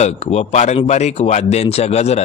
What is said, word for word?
व पारंपरिक वाद्यांच्या गजरात